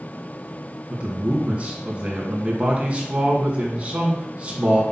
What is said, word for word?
But the movements of their only bodies fall within some small